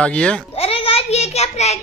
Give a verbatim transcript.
आ गई है। अरे गाइस ये क्या प्रैंक